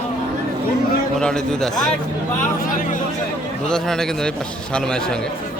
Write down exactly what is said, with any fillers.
মোটামুটি দুধ আছে। দুধ আছে না কিন্তু এই শাল মায়ের সঙ্গে